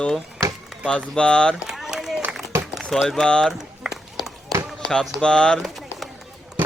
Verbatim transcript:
পাঁচবার, ছয়বার, সাতবার,